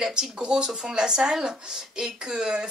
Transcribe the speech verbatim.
la petite grosse au fond de la salle et que